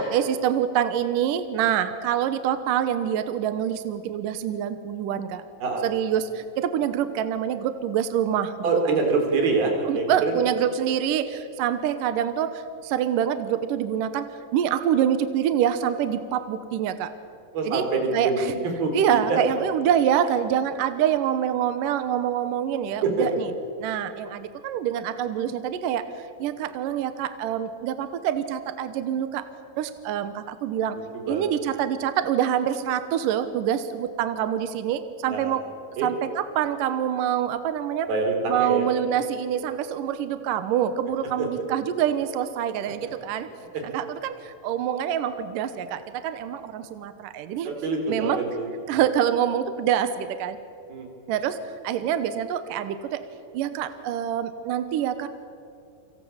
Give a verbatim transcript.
eh, sistem hutang ini, nah kalau di total yang dia tuh udah ngelis mungkin udah sembilan puluhan Kak, Heeh. serius. Kita punya grup kan namanya grup tugas rumah gitu Oh kan. punya grup sendiri ya? Oke, Be terus? punya grup sendiri, sampai kadang tuh sering banget grup itu digunakan, "Nih aku udah nyuci piring ya," sampai di-pap buktinya Kak. Oh Jadi sampai kayak iya, kayak yang, "Eh udah ya, kan jangan ada yang ngomel-ngomel, ngomong-ngomongin ya, udah nih." Nah, yang adikku kan dengan akal bulusnya tadi kayak, "Ya Kak, tolong ya Kak, mmm, nggak apa-apa Kak, dicatat aja dulu Kak." Terus, mmm, kakakku bilang, "Ini Gimana? dicatat-dicatat udah hampir seratus loh tugas hutang kamu di sini, sampai Nah, mau sampai oke. kapan kamu mau, apa namanya, Bayar hutangnya mau ya? melunasi ini? Sampai seumur hidup kamu? Keburu kamu nikah juga ini selesai," katanya gitu kan. Kakakku tuh kan omongannya emang pedas ya Kak, kita kan emang orang Sumatera ya, jadi Terpilih tuh memang banget tuh. kalau kalau ngomong tuh pedas gitu kan. Mmm. Nah terus akhirnya biasanya tuh kayak adikku tuh, "Iya Kak, mmm, nanti ya Kak."